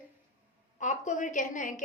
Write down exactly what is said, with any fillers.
आपको अगर कहना है कि